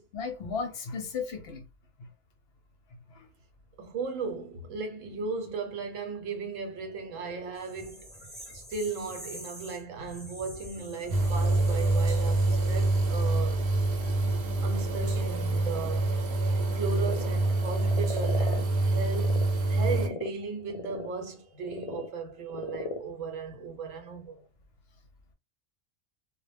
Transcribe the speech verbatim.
Like what specifically? Holo, like used up, like I'm giving everything I have, it still not enough, like I'm watching life pass by while i'm stuck uh, I'm stuck in the fluorescent hospital and hell, hell dealing with the worst day of everyone life over and over and over.